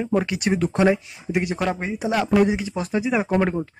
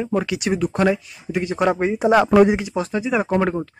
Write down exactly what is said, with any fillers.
मोर किसी भी दुख ना ये किसी खराब कही आप किसी प्रश्न अच्छी कमेंट करूँ।